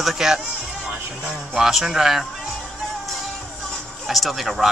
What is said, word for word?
Look at washer and dryer. Washer and dryer. I still think a rock.